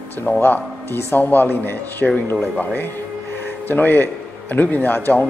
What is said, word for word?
ကျွန်တော်ကဒီ sound bar လေးနဲ့ sharing လုပ်လိုက်ပါတယ်ကျွန်တော်ရဲ့အနုပညာအကြောင်း